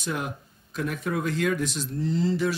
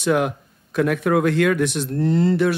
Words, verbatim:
uh, connector over here. This is there's